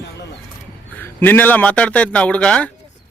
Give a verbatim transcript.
ನಿನ್ನೆಲ್ಲ ಮಾತಾಡ್ತಾ ಇದ್ನ ಹುಡುಗ?